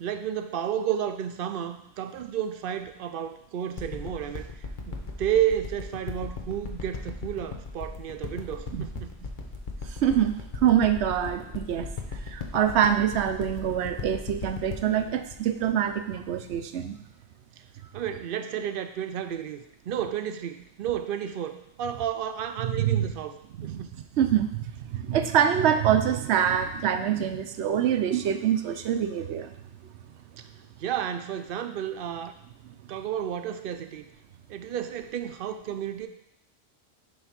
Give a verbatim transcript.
Like when the power goes out in summer, couples don't fight about coats anymore. I mean, they instead fight about who gets the cooler spot near the window. Oh my god, yes. Our families are going over A C temperature like it's diplomatic negotiation. I mean, let's set it at twenty-five degrees. No, twenty-three. No, twenty-four. Or, or, or I, I'm leaving this house. It's funny but also sad. Climate change is slowly reshaping social behavior. Yeah, and for example, uh, talk about water scarcity. It is affecting how communities